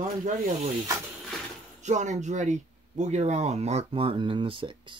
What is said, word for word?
John Andretti, I believe. John Andretti will get around on Mark Martin in the six.